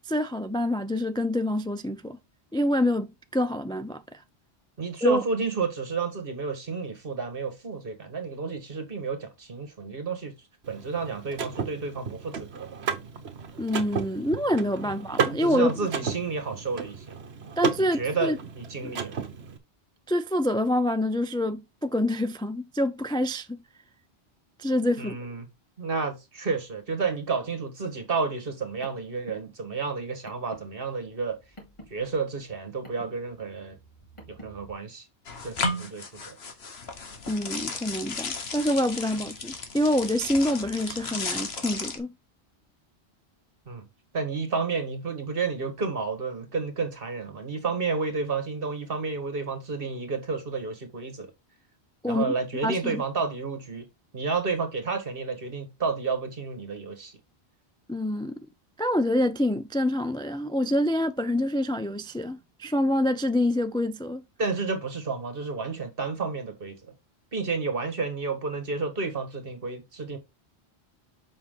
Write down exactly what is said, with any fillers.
最好的办法就是跟对方说清楚，因为我也没有更好的办法了呀。你需要说清楚，只是让自己没有心理负担，没有负罪感。但你这个东西其实并没有讲清楚，你这个东西本质上讲，对方是对对方不负责的。嗯，那我也没有办法了，因为我让自己心里好受了一些。但最觉得你尽力了。最负责的方法呢，就是不跟对方，就不开始，这是最负责的。嗯，那确实，就在你搞清楚自己到底是怎么样的一个人，怎么样的一个想法，怎么样的一个角色之前，都不要跟任何人有任何关系，这才是最负责的。嗯，很难讲，但是我也不敢保证，因为我觉得心动本身也是很难控制的。嗯，但你一方面你不你不觉得你就更矛盾更更残忍了吗？你一方面为对方心动，一方面又为对方制定一个特殊的游戏规则，然后来决定对方到底入局，你让对方给他权利来决定到底要不进入你的游戏。嗯，但我觉得也挺正常的呀。我觉得恋爱本身就是一场游戏，双方在制定一些规则。但是这不是双方，这是完全单方面的规则，并且你完全你又不能接受对方制定规制定